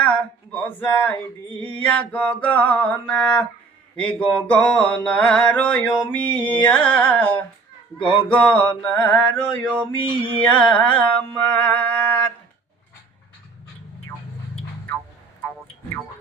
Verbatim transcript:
বজাই দিয়া গগনা হে গগনার মিয়া গগনার মিয়া মাত